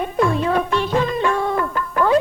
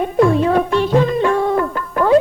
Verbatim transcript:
তুইও কি শুনলু